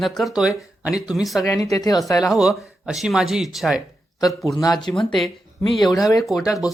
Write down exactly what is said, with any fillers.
करतोय आणि तुम्ही सगळ्यांनी तेथे असायला हवं अशी माझी इच्छा आहे. तर पूर्णा आजी म्हणते, मी एवढा वेळ कोर्टात बसून